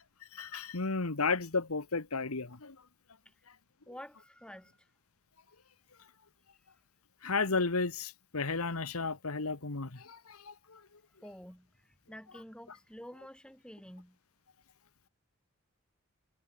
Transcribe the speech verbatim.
Hmm, that's the perfect idea. What's first? Has always, Pehla Nasha, Pehla Kumar. Oh, the king of slow motion feeling.